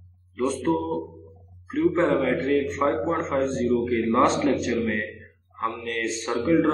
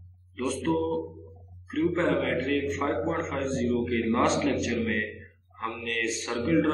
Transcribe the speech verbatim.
दोस्तों fluid पैरामेट्री five point five के last lecture में हमने सर्कल